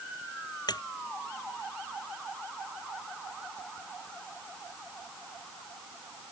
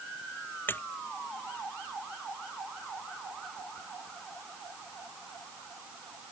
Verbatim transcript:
(no speech)